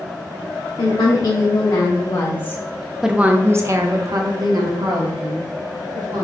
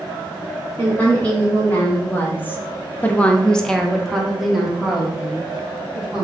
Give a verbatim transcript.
An unamiable man he was, but one whose air would probably not quarrel with him.